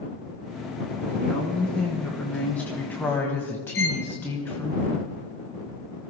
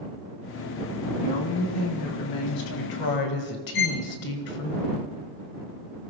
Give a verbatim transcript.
The only thing that remains to be tried is the tea steeped from